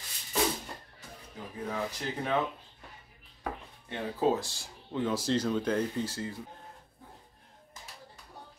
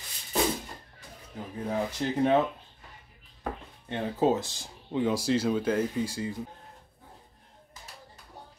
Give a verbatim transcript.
We're gonna get our chicken out. And of course, we're gonna season with the A P season.